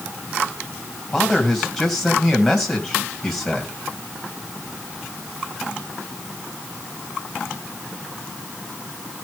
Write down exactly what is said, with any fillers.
"Father has just sent me a message," he said.